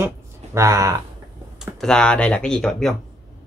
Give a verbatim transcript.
Và thật ra đây là cái gì các bạn biết không?